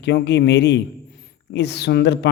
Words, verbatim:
क्योंकि मेरी इस सुंदर